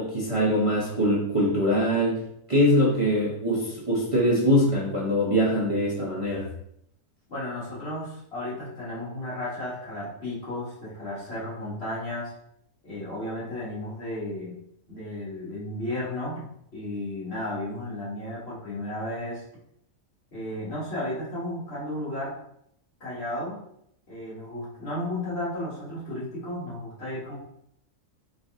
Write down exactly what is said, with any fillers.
quizá algo más cul- cultural? ¿Qué es lo que us- ustedes buscan cuando viajan de esta manera? Bueno, nosotros ahorita tenemos una racha de escalar picos, de escalar cerros, montañas. Eh, obviamente venimos de, del, del invierno y nada, vimos en la nieve por primera vez. Eh, no sé, ahorita estamos buscando un lugar callado. Eh, nos gust- no nos gusta tanto los centros turísticos, nos gusta ir como